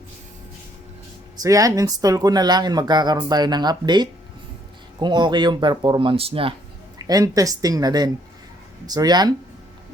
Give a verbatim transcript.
So yan, install ko na lang and magkakaroon tayo ng update kung okay yung performance niya. And testing na din. So yan,